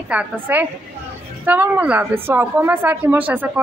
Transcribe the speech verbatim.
Tá, tá certo? Então vamos lá, pessoal. Começar aqui a mostrar essa